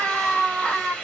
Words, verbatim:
(no speech)